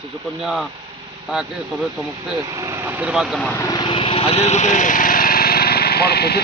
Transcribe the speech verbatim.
ଶିଶୁକନ୍ୟା ତାକେ ସବେ ସମସ୍ତେ ଆଶୀର୍ବାଦ ଦେମା। ଆଜି ଗୋଟେ ବଡ଼ ଖୁସି